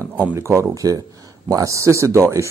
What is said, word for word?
آمریکا رو که مؤسس داعش